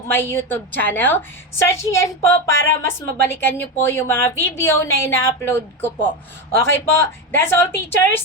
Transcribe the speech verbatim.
my YouTube channel. Search yan po para mas mabalikan nyo po yung mga video na ina-upload ko po. Okay po? That's all, teachers.